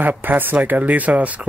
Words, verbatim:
I have passed like at least a screw